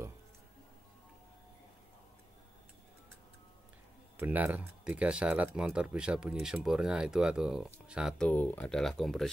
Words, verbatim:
Benar, tiga syarat motor bisa bunyi sempurna itu atau satu adalah kompresi